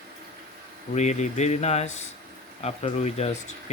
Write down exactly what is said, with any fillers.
Really very nice. After we just